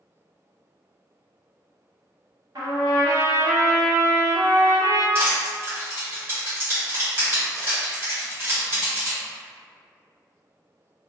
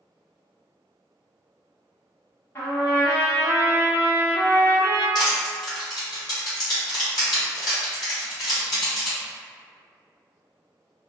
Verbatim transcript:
(no speech)